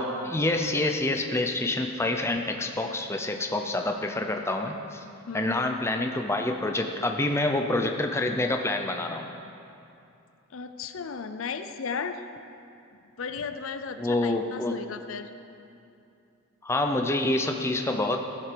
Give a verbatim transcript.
Yes yes yes play station five and Xbox, वैसे Xbox ज़्यादा prefer करता हूँ मैं। And now I am planning two by A project, अभी मैं वो प्रोजेक्टर खरीदने का प्लान बना रहा हूँ। अच्छा नाइस यार, बढ़िया, तुम्हारे साथ अच्छा टाइम पास वो होएगा फिर। हाँ, मुझे ये सब चीज़ का बहुत